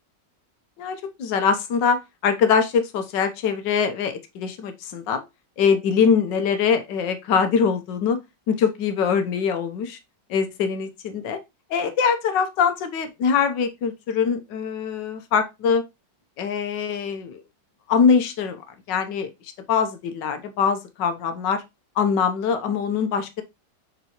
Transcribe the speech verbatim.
Ya, çok güzel. Aslında arkadaşlık, sosyal çevre ve etkileşim açısından, eee, dilin nelere, eee, kadir olduğunu çok iyi bir örneği olmuş, eee, senin için de. Eee, diğer taraftan tabii her bir kültürün, ııı, farklı, eee, anlayışları var. Yani, işte, bazı dillerde bazı kavramlar anlamlı ama onun başka